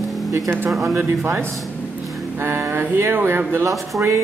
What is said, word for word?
You can turn on the device. Uh, here we have the lock screen.